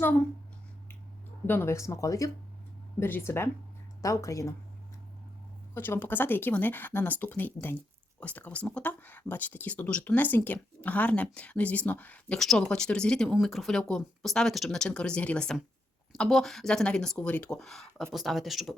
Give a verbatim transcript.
До нових смаколиків. Бережіть себе та Україну. Хочу вам показати, які вони на наступний день. Ось така смакота. Бачите, тісто дуже тонесеньке, гарне. Ну і, звісно, якщо ви хочете розігріти, у мікрофольовку поставити, щоб начинка розігрілася. Або взяти навіть на сковорідку, поставити, щоб